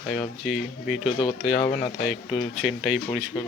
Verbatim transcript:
তাই ভাবছি ভিডিও তো করতে যাওয়া হবে না, তাই একটু চেনটাই পরিষ্কার